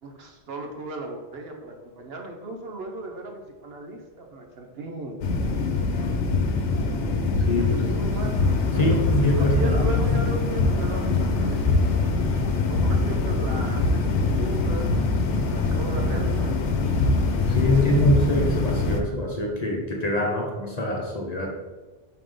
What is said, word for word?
Pues, no lo tuve a la botella para acompañarme, incluso luego de ver a mi psicoanalista, me sentí... Sí, pues es normal. Sí, sí, es normal. Sí, es que me gusta ese vacío, ese vacío que, que te da, ¿no? Como esa soledad.